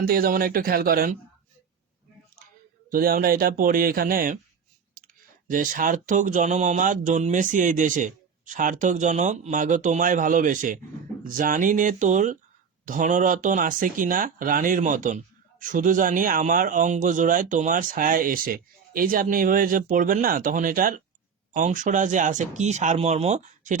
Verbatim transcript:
থেকে যেমন একটু খেয়াল করেন, যদি আমরা এটা পড়ি এখানে যে সার্থক জনম আমার জন্মেছি এই দেশে, সার্থক জনম মাগো তোমায় ভালোবেসে, জানি নে তোর ধনরতন আছে কিনা রানীর মতন, শুধু জানি আমার অঙ্গ জোড়ায় তোমার ছায়া এসে। এই যে আপনি এইভাবে যে পড়বেন না, তখন এটার অংশটা যে আছে কি সারমর্ম সেটা